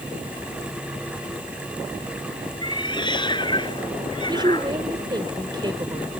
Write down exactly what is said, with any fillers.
He's your only thing capable of